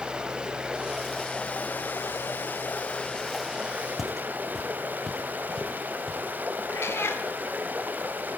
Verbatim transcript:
(no speech)